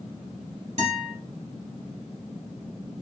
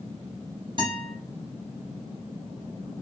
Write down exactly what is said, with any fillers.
(no speech)